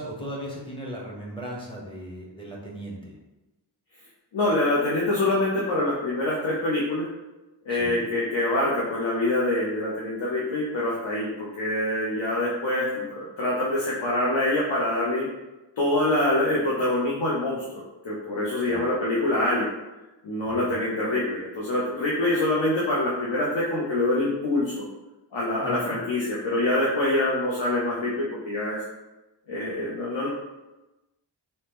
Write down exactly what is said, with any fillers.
¿O todavía se tiene la remembranza de, de la teniente? No, la, la Teniente solamente para las primeras tres películas, eh, Sí, que, que abarca pues la vida de, de la Teniente Ripley, pero hasta ahí, porque ya después tratan de separarla a ella para darle todo el protagonismo al monstruo, que por eso se llama la película Alien, no la Teniente Ripley. Entonces la Ripley solamente para las primeras tres como que le da el impulso a la, a la franquicia, pero ya después ya no sale más Ripley porque ya es... eh, no, no,